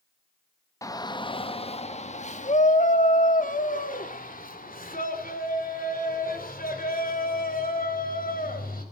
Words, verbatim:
(no speech)